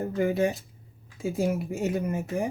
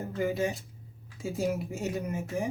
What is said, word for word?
Böyle dediğim gibi elimle de